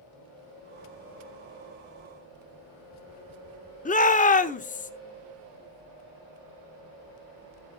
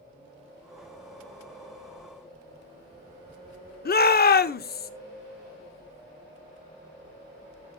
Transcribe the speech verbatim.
Loose!